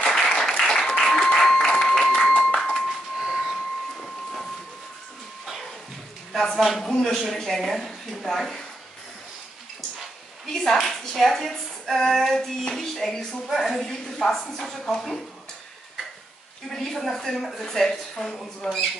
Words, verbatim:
Das waren wunderschöne Klänge. Vielen Dank. Wie gesagt, ich werde jetzt äh, die Lichtengelsuppe, eine beliebte Fastensuppe, kochen, überliefert nach dem Rezept von unserer